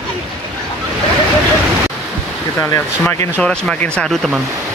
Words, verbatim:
Kita lihat semakin sore semakin sadu teman.